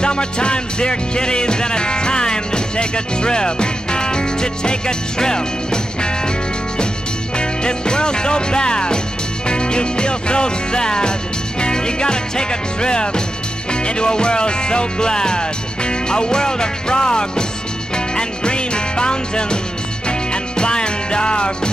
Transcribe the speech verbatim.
Summertime's dear kiddies, and it's time to take a trip, to take a trip. This world's so bad, you feel so sad. You gotta take a trip into a world so glad. A world of frogs and green fountains and flying dogs.